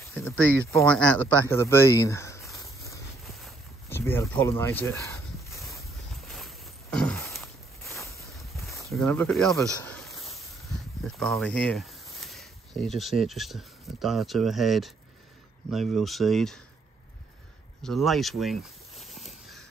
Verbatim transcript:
I think the bees bite out the back of the bean to be able to pollinate it. So we're going to have a look at the others. This barley here. So you just see it just a, a day or two ahead. No real seed. There's a lacewing.